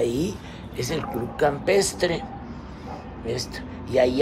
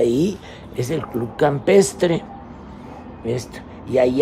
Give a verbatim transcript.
Ahí es el Club Campestre. Esto. Y ahí